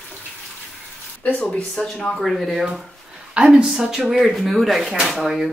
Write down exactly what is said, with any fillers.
This will be such an awkward video. I'm in such a weird mood, I can't tell you.